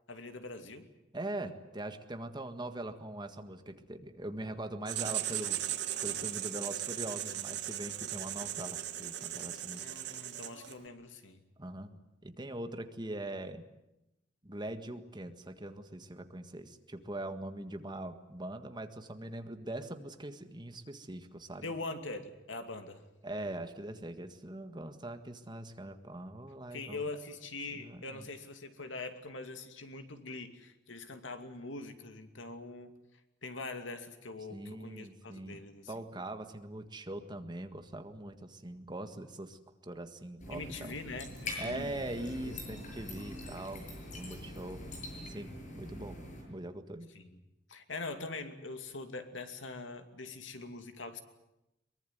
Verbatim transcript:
Avenida Brasil? É, tem- acho que tem uma to- novela com essa música que teve. Eu me recordo mais dela pelo, pelo filme do Velozes e Furiosos, mas se bem que tem uma novela que cantava essa música. Hum, então acho que eu lembro sim. Aham. E tem outra que é Glad You Can, só que eu não sei se você vai conhecer isso. Tipo, é o nome de uma banda, mas eu só me lembro dessa música em específico, The sabe? Wanted é a banda. É, acho que deve ser. Que se eu gostar que está escapando, like Que eu a- assisti, eu não sei se você foi da época, mas eu assisti muito Glee, que eles cantavam músicas, então tem várias dessas que eu, que eu conheço Sim, por causa sim. deles, assim. Tocava assim no Multishow também, eu gostava muito assim. Gosto dessas culturas assim, pop e tal. M T V, né? É, isso, M T V e tal, no Multishow. Sim, muito bom. Mulher cultura. Sim. É, não, eu também, eu sou de- dessa, desse estilo musical